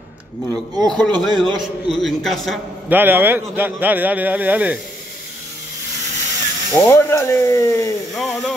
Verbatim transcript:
Bueno, ojo los dedos en casa. Dale, a ver, da, dale, dale, dale, dale. ¡Órale! No, no.